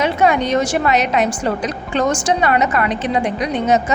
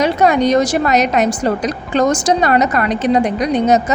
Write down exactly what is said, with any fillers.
നിങ്ങൾക്ക് അനുയോജ്യമായ time സ്ലോട്ടിൽ closed എന്നാണ് കാണിക്കുന്നതെങ്കിൽ നിങ്ങൾക്ക്